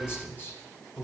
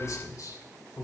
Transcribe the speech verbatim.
Space.